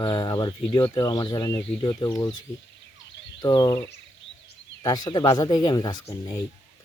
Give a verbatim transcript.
আবার ভিডিওতেও আমার চ্যানেলের ভিডিওতেও বলছি। তো তার সাথে বাধা থেকে আমি কাজ করি না। এই